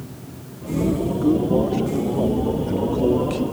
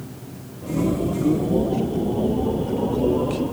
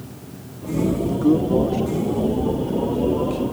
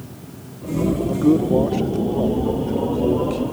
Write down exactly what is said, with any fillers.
Good wash at the bottom and a cold keep.